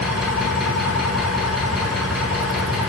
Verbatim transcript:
(no speech)